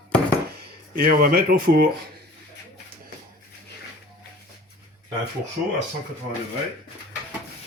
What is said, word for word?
Et on va mettre au four. Un four chaud à cent quatre-vingts degrés.